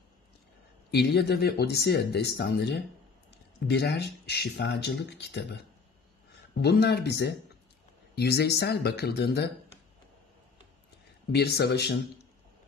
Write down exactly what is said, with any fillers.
İlyada ve Odisea destanları birer şifacılık kitabı. Bunlar bize yüzeysel bakıldığında bir savaşın